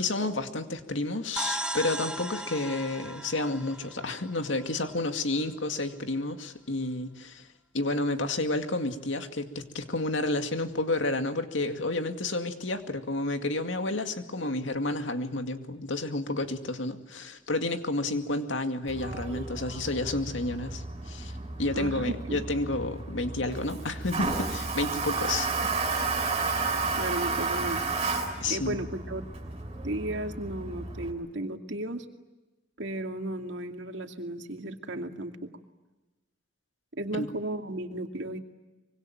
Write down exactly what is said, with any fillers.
Somos bastantes primos, pero tampoco es que seamos muchos, no sé, quizás unos cinco o seis primos y, y bueno, me pasa igual con mis tías, que, que, que es como una relación un poco rara, ¿no? Porque obviamente son mis tías, pero como me crió mi abuela, son como mis hermanas al mismo tiempo, entonces es un poco chistoso, ¿no? Pero tienen como cincuenta años ellas realmente, o sea, sí, ya son señoras. Y yo tengo, yo tengo veinte y algo, ¿no? veinte y pocos. Sí. Eh, bueno, pues yo tías no, no tengo, tengo tíos, pero no, no hay una relación así cercana tampoco. Es más como mi núcleo